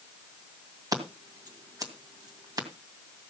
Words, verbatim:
(no speech)